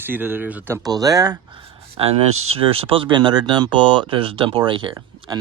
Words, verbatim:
See that there's a dimple there, and there's there's supposed to be another dimple. There's a dimple right here.